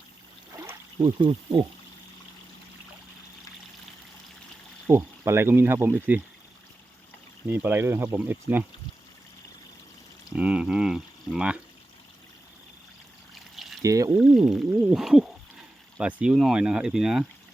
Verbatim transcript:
อุ้ยอุ้ยโอ้โอ้ปลาไหลก็มีนะครับผมเอฟซีมีปลาไหลด้วยครับผมเอฟซีนะอืมอืมมาเจอู้อู้ปลาซิวหน่อยนะครับเอฟซีนะ